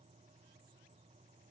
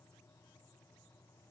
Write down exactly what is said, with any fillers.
(no speech)